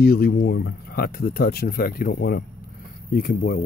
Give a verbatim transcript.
really warm, hot to the touch. In fact, you don't want to, you can boil